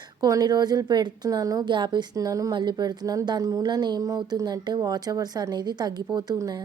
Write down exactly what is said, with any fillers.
కొన్ని రోజులు పెడుతున్నాను, గ్యాప్ ఇస్తున్నాను, మళ్ళీ పెడుతున్నాను. దాని మూలన ఏమవుతుందంటే వాచ్ అవర్స్ అనేది తగ్గిపోతూ ఉన్నాయి.